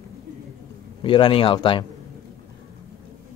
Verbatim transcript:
We're running out of time.